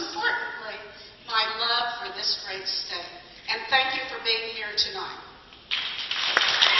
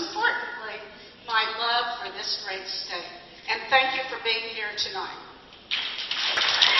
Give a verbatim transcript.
Importantly, my love for this great state. And thank you for being here tonight.